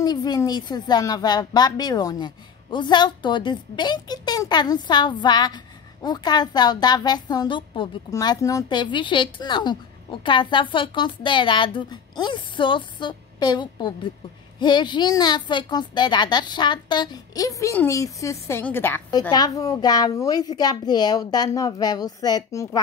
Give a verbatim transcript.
e Vinícius da Nova Babilônia. Os autores bem que tentaram salvar o casal da versão do público, mas não teve jeito não. O casal foi considerado insosso pelo público. Regina foi considerada chata e Vinícius sem graça. Oitavo lugar, Luiz Gabriel, da novela O Sétimo